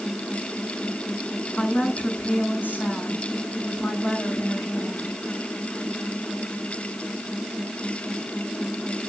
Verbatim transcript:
I left her pale and sad, with my letter in her hand.